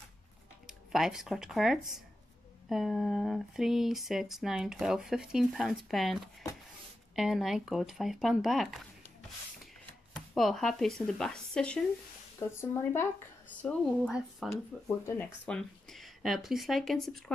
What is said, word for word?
five scratch cards, uh, three, six, nine, twelve, fifteen pounds spent, and I got five pounds back. Well, happy it's not the best session, got some money back, so we'll have fun with the next one. Uh, please like and subscribe.